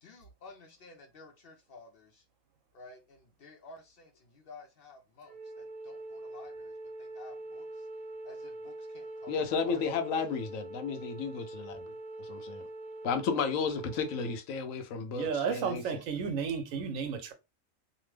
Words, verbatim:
do understand that there were church fathers, right? And there are saints, and you guys have monks that don't go to libraries, but they have books, as if books can't come. Yeah, so that means they have libraries then. That means they do go to the library. That's what I'm saying. But I'm talking about yours in particular. You stay away from books. Yeah, that's what I'm saying. Can you name? Can you name a church?